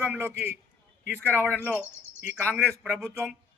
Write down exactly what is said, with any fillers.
లోకి తీసుకురావడంలో ఈ కాంగ్రెస్ ప్రభుత్వం